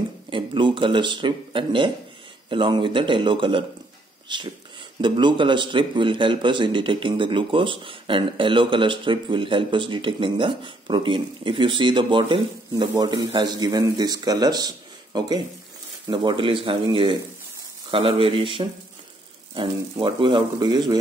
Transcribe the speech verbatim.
a blue color strip and a along with that yellow color strip. The blue color strip will help us in detecting the glucose and yellow color strip will help us detecting the protein. If you see the bottle, the bottle has given these colors. Okay, the bottle is having a color variation, and what we have to do is we